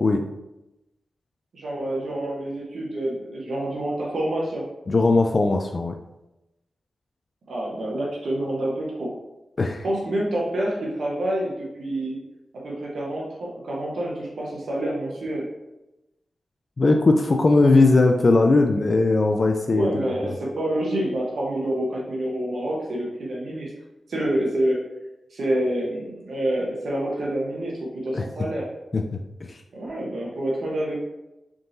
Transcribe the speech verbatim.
Oui. Genre, euh, durant les études, euh, genre, durant ta formation. Durant ma formation, oui. Ah, ben là, tu te demandes un peu trop. Je pense que même ton père qui travaille depuis à peu près quarante ans, quarante ans ne touche pas ce salaire mensuel. Ben écoute, faut quand même viser un peu la lune et on va essayer Ouais, de... ben c'est pas logique. Ben, trois mille euros, quatre mille euros au Maroc, c'est le prix d'un ministre. C'est le, c'est le, c'est, euh, c'est la retraite d'un ministre, ou plutôt son salaire. Ouais, ben, pour être honnête avec